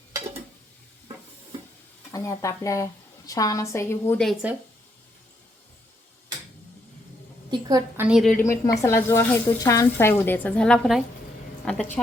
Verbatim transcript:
आणि आता आपल्या छान असं हे होऊ द्यायचं. तिखट आणि रेडीमेड मसाला जो आहे तो छान फ्राय होऊ द्यायचा. झाला फ्राय. आता छान